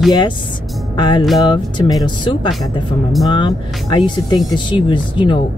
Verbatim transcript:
Yes, I love tomato soup. I got that from my mom. I used to think that she was, you know,